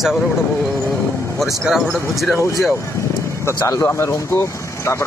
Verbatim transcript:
हिसाब से गोटे परिष्कार गोटे भोजी हो तो चलू आम रूम को।